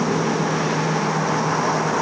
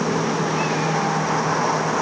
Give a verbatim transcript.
(no speech)